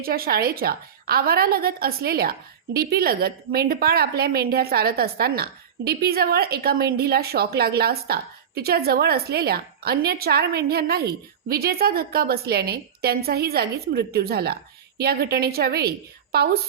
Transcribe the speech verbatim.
शाळेच्या आवारालगत असलेल्या डीपी लगत मेंढपाळ आपल्या मेंढ्या चारत असताना डीपी जवळ एका मेंढीला शॉक लागला असता तिच्या जवळ असलेल्या अन्य चार मेंढ्यांनाही विजेचा धक्का बसल्याने त्यांचाही जागीच मृत्यू झाला। या घटनेच्या वेळी पाऊस